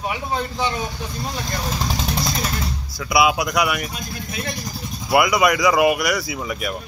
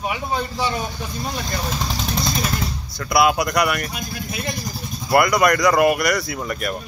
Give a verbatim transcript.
World wide ਦਾ rock ਦਾ ਸੀਮਨ ਲੱਗਿਆ ਵਾ ਜੀ। ਸਟਰਾ ਆਪਾਂ ਦਿਖਾ ਦਾਂਗੇ। ਹਾਂਜੀ ਹਾਂਜੀ ਹੈਗਾ ਜੀ। ਵਰਲਡ ਵਾਈਡ ਦਾ ਰੌਕ ਦਾ ਸੀਮਨ ਲੱਗਿਆ ਵਾ।